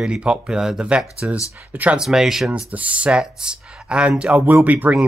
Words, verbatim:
really popular. The vectors, the transformations, the sets, and I will be bringing